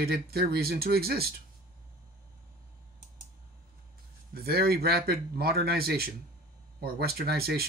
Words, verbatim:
their reason to exist. The very rapid modernization or westernization